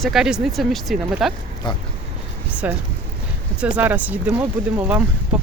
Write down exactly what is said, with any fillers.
Яка різниця між цінами, так? Так. Все. Оце зараз їдемо, будемо вам показувати.